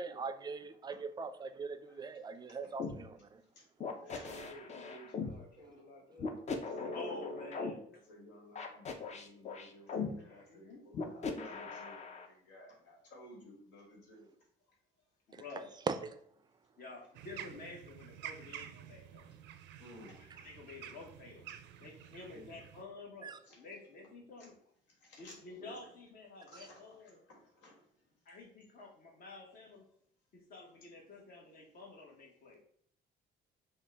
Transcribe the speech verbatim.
I give, I give props. I give that dude the head. I give hats off to him, man. Oh man. I told you, no legit. Bro, y'all, different management when the coach is today. They gonna be rotated. Make him and Jack Hunn, bro. Next, next each other. Did, did y'all see, man, how Jack Hunn, I hate to be called Miles Sanders, he stopped to get that touchdown and they fumbled on the next play.